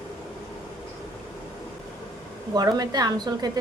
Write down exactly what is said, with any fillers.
গরমেতে আমসল খেতে